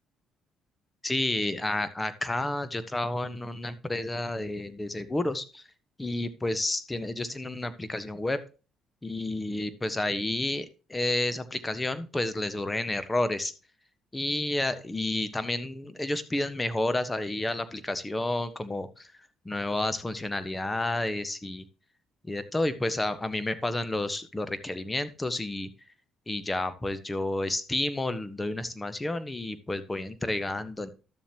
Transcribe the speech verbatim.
Sí, a- acá yo trabajo en una empresa de, de seguros y pues tiene, ellos tienen una aplicación web y pues ahí eh, esa aplicación pues les surgen errores y, ah, y también ellos piden mejoras ahí a la aplicación como nuevas funcionalidades y, y de todo y pues a, a mí me pasan los, los requerimientos y y ya pues yo estimo, doy una estimación y pues voy entregando.